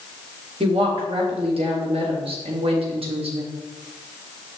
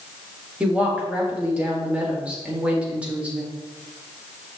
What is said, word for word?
He walked rapidly down the meadows and went into his room.